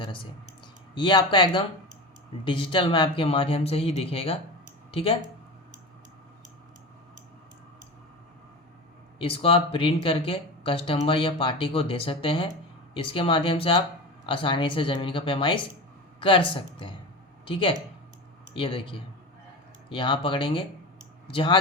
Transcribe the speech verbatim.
तरह से ये आपका एकदम डिजिटल मैप के माध्यम से ही दिखेगा। ठीक है, इसको आप प्रिंट करके कस्टमर या पार्टी को दे सकते हैं। इसके माध्यम से आप आसानी से ज़मीन का पैमाइश कर सकते हैं। ठीक है, ये देखिए यहाँ पकड़ेंगे, जहाँ